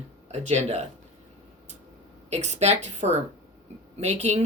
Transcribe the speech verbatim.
agenda. Expect for making